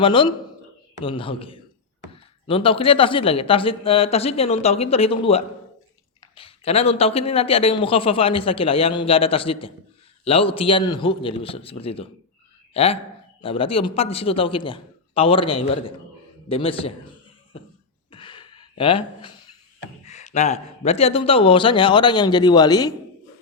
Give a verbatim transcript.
nun nun taukid. Nun taukidnya tasdid lagi. Tasdid uh, tasdidnya nun taukid terhitung dua. Karena nun taukid ini nanti ada yang mukhaffafa anis tsaqila yang enggak ada tasdidnya. Lau tiyanhu jadi seperti itu. Ya. Nah, berarti empat di situ taukidnya. Powernya ibaratnya. Damage-nya. Ya. Nah, berarti antum tahu bahwasanya orang yang jadi wali